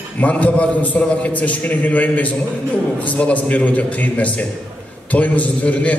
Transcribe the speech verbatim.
Мантабардың сұрап кетсе үш күннен кейін уайымдайсың ғой. Енді қыз баласын беру өте қиын нәрсе. Тойымыздың төріне